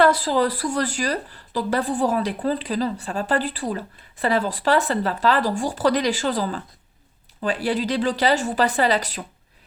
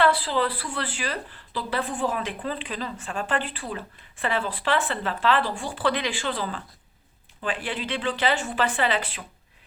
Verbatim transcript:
sur, sous vos yeux, donc bah, vous vous rendez compte que non, ça ne va pas du tout là. Ça n'avance pas, ça ne va pas, donc vous reprenez les choses en main. Ouais, il y a du déblocage, vous passez à l'action.